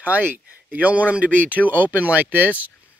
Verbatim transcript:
tight. You don't want them to be too open like this,